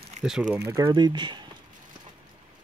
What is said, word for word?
This will go in the garbage.